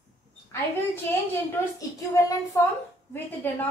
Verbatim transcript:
I will change into its equivalent form with denominator